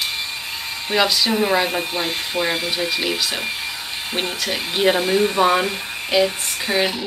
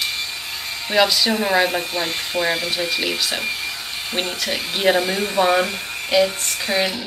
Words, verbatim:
We obviously don't arrive like right before everyone's about to leave, so we need to get a move on. It's currently